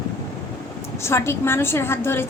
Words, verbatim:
সঠিক মানুষের হাত ধরে